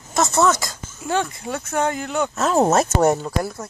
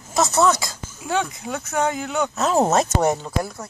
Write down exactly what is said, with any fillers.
The fuck? Look, look how you look. I don't like the way I look. I look like